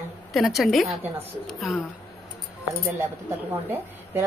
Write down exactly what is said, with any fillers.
తినచ్చండి. తినచ్చు. లేకపోతే తక్కువ ఉంటే